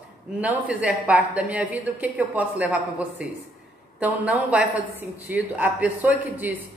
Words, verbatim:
não fizer parte da minha vida, o que, que eu posso levar para vocês? Então não vai fazer sentido. A pessoa que disse